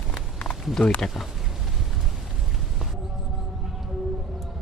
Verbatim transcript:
দুই টাকা।